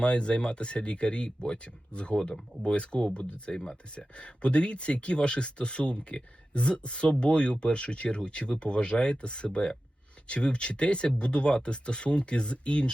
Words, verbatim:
Мають займатися лікарі потім, згодом. Обов'язково будуть займатися. Подивіться, які ваші стосунки з собою в першу чергу. Чи ви поважаєте себе? Чи ви вчитеся будувати стосунки з іншими?